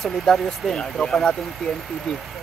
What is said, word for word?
Solidarios din, tropa natin T N T V.